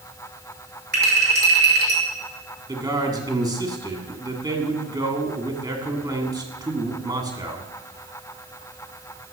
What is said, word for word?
The guards insisted that they would go with their complaints to Moscow.